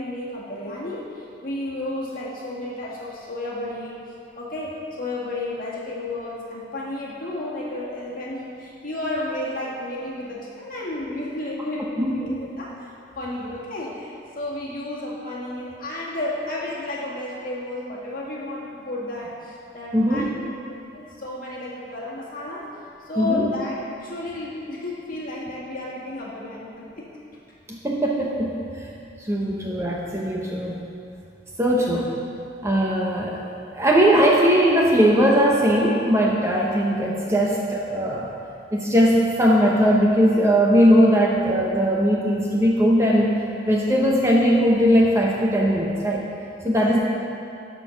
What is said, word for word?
Indian biryani. We use like so many types of soya badi, okay, soya badi, vegetables, and paneer too. Like uh, when you are made like making with the chicken, and you will make with the paneer, okay. So we use a paneer and uh, everything like a vegetables, whatever we want to put that that and Mm-hmm. so many like a garam masala. So Mm-hmm. that actually feel like that we are eating a biryani. True, true, actually true. So true. Uh, I mean, I feel the flavors are same, but I think it's just uh, it's just some method because uh, we know that uh, the meat needs to be cooked and vegetables can be cooked in like five to ten minutes, right? So that is